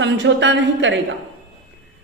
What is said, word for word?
समझौता नहीं करेगा।